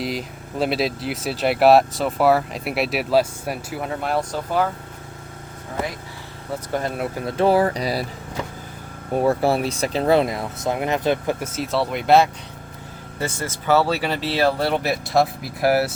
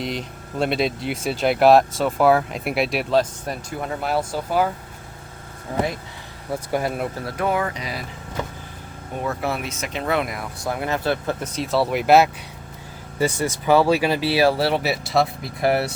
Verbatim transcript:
The limited usage I got so far. I think I did less than two hundred miles so far. Alright, let's go ahead and open the door and we'll work on the second row now. So I'm going to have to put the seats all the way back. This is probably going to be a little bit tough because